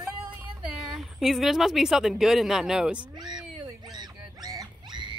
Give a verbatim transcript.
really in there. He's, there must be something good in that nose. Really, really good in there.